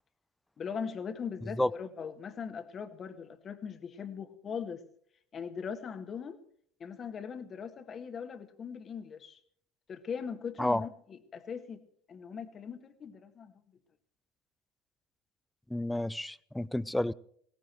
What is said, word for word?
بلغة مش لغتهم بالذات في بالضبط. أوروبا، ومثلًا الأتراك برضه، الأتراك مش بيحبّوا خالص يعني الدراسة عندهم يعني مثلًا غالبًا الدراسة في أي دولة بتكون بالEnglish، تركيا من كتر ما هم آه. أساسي إن هم يتكلموا تركي، الدراسة عندهم بالتركي. ماشي، ممكن تسألي.